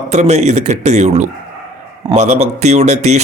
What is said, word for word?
മാത്രമേ ഇത് കിട്ടുകയുള്ളൂ. മതഭക്തിയുടെ തീ